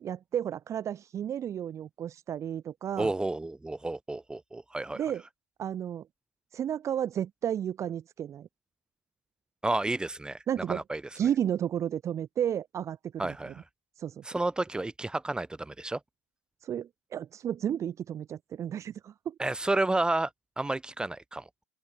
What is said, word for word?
やって、ほら、体ひねるように起こしたりとほうか、ほうほうほうほうほうほうほう。はいはいはいはで、い。あの、背中は絶対床につけない。ああ、いいですね。なんなていうかの、なかいいですギね。リのところで止めて上がってくるはいみはたいいは。ない。そうそうそそう。の時は息吐かないとダメでしょ？そういう、いや、私も全部息止めちゃってるんだけど。え、それはあんまり聞かないかも。